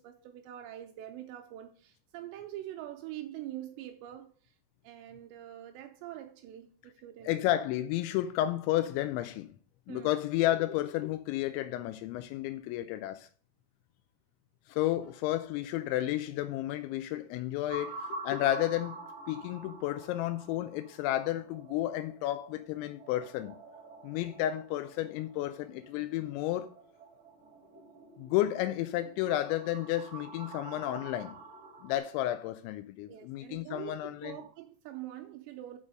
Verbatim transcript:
first with our eyes, then with our phone. Sometimes we should also read the newspaper, and uh, that's all actually, if you tell me. Exactly. We should come first, then machine. Hmm. Because we are the person who created the machine. Machine didn't created us. So first we should relish the moment, we should enjoy it, and rather than speaking to person on phone, it's rather to go and talk with him in person. Meet them person in person. It will be more good and effective rather than just meeting someone online. That's what I personally believe. Yes, and Meeting even if someone you online, talk with someone, if you don't